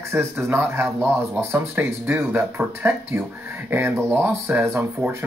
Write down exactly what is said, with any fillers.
Texas does not have laws, while some states do, that protect you. And the law says, unfortunately,